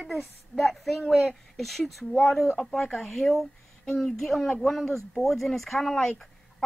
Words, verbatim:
this that thing where it shoots water up like a hill, and you get on like one of those boards, and it's kind of like